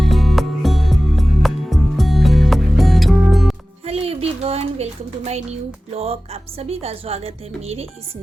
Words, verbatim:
Hello everyone, welcome to my new blog. आप सभी का स्वागत है मेरे इस